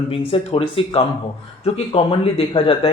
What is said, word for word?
being से थोड़ी सी कम हो, जो कि कॉमनली देखा जाता है